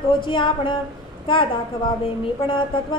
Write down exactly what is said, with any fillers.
तो जी आपण का दाखवावे, मी पण तत्व